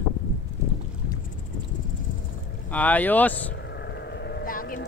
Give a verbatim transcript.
Ayos.